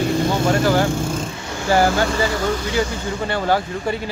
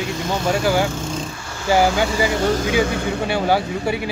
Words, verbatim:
जुम्मा मुबारक है। मैं सोचा कि वीडियो शुरू करने व्लॉग शुरू करी